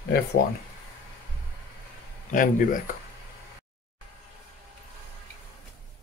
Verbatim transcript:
F one and be back.